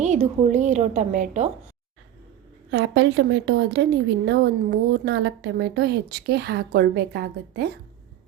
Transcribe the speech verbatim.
ಇದು ಹುಳಿ ಇರೋ ಟೊಮೆಟೊ. ಆ್ಯಪಲ್ ಟೊಮೆಟೊ ಆದರೆ ನೀವು ಇನ್ನೂ ಒಂದು ಮೂರು ನಾಲ್ಕು ಟೊಮೆಟೊ ಹೆಚ್ಚಿಗೆ ಹಾಕ್ಕೊಳ್ಬೇಕಾಗುತ್ತೆ.